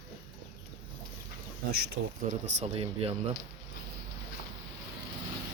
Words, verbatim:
Ben şu tavukları da salayım bir yandan.